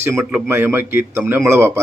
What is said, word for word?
મતલબમાં એમાં કીટ તમને મળવા પાત્ર